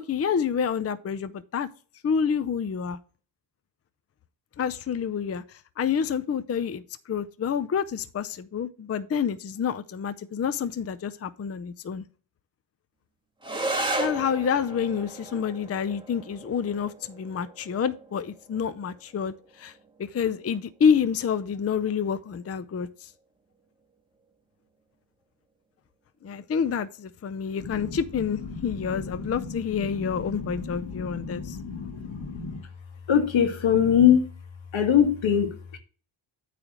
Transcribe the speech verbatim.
Okay, yes, you were under pressure, but that's truly who you are. That's truly who you are. And you know, some people tell you it's growth. Well, growth is possible, but then it is not automatic. It's not something that just happened on its own. That's how that's when you see somebody that you think is old enough to be matured, but it's not matured because it, he himself did not really work on that growth. Yeah, I think that's it for me. You can chip in yours. I'd love to hear your own point of view on this. Okay, for me, I don't think